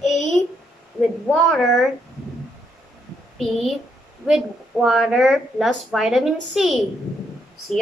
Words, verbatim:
A with water, B with water plus vitamin C.